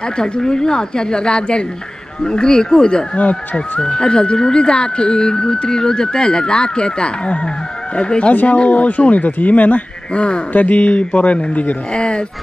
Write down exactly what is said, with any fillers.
अठल जरूरी ना होती है राजर ग्री कूद अच्छा अच्छा अठल जरूरी जाके दूसरी रोज पहले जाके था अच्छा वो सुनी तो थी मैं ना हाँ तदी परे नहीं दिख रहा